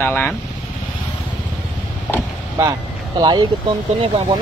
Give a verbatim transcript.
ล้านบ่าสไลด์ก็ต้นต้นนี้บางคน